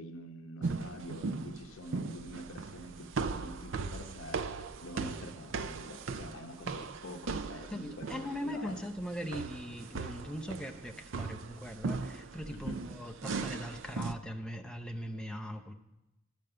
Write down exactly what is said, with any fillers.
in un orario in cui ci sono duemila persone devono essere poco. E non hai mai pensato magari di, non so che abbia a che fare con quello, eh, però tipo passare dal karate all'M M A?